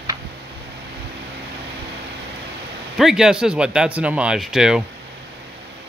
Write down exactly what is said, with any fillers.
Three guesses what that's an homage to.